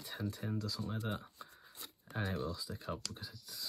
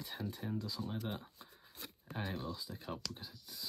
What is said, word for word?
ten tins or something like that, and it will stick up because it's